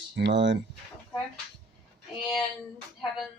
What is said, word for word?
Nine. Okay. And having